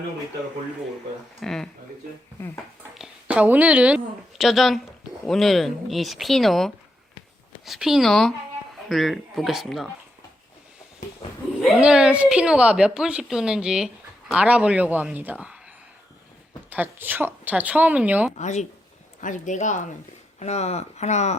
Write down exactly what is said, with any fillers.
이따가 볼일 보고 올 거야. 응. 알겠지? 응. 자, 오늘은 짜잔. 오늘은 이 스피너 스피너를 보겠습니다. 오늘 스피너가 몇 분씩 도는지 알아보려고 합니다. 자, 처, 자 처음은요. 아직 아직 내가 하면 하나 하나